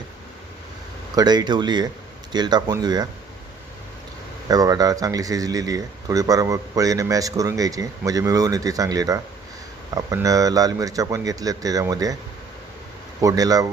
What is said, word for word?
कढई ठेवली आहे, तेल टाकून घेऊया। हे बघा डाळ चांगली शिजलेली आहे, थोडीफार पळीने मॅश करून घ्यायची म्हणजे मिळून येते चांगली डाळ। आपण लाल मिरच्या पण घेतल्यात त्याच्यामध्ये फोडणीला